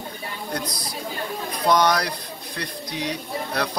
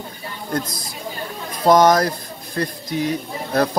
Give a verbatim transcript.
It's five fifty. Uh,